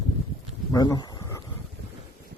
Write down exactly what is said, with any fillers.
Bueno,